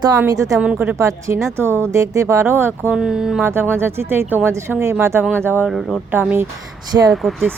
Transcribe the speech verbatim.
তো আমি তো তেমন করে পারছি না, তো দেখতে পারো এখন মাথাভাঙা যাচ্ছি। তাই তোমাদের সঙ্গে এই মাথাভাঙা যাওয়ার রোডটা আমি শেয়ার করতেছি।